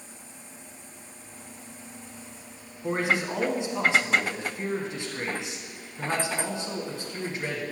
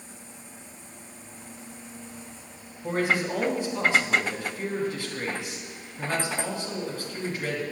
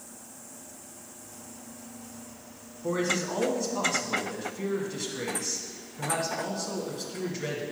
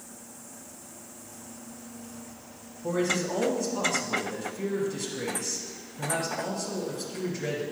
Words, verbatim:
For it is always possible that fear of disgrace, perhaps also obscure dread